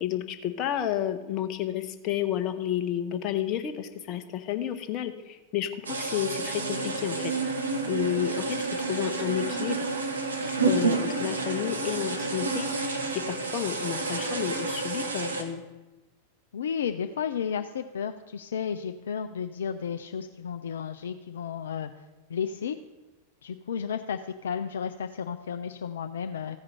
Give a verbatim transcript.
Et donc tu peux pas, heu, manquer de respect ou alors les les on peut pas les virer parce que ça reste la famille au final. Mais je comprends que c'est c'est très compliqué en fait. Et en fait, il faut trouver un un équilibre heu, entre la famille et l'intimité et parfois on on n'a pas le choix mais on subit quoi, la famille. Oui, des fois j'ai assez peur, tu sais, j'ai peur de dire des choses qui vont déranger, qui vont euh, blesser. Du coup, je reste assez calme, je reste assez renfermée sur moi-même. euh,